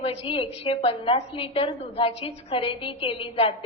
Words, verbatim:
ऐवजी एकशे पन्नास लिटर दुधाचीच खरेदी केली जाते.